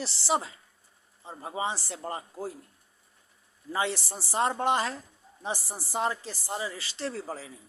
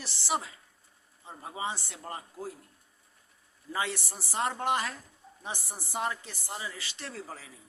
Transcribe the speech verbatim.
ये सब है और भगवान से बड़ा कोई नहीं। ना ये संसार बड़ा है, ना संसार के सारे रिश्ते भी बड़े नहीं।